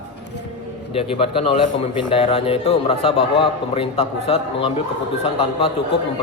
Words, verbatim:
Diakibatkan oleh pemimpin daerahnya itu merasa bahwa pemerintah pusat mengambil keputusan tanpa cukup memperhatikan